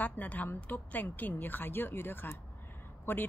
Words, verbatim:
ตัดนะทำตบแต่งกิ่งเนี่ยค่ะเยอะอยู่ด้วยค่ะพอดี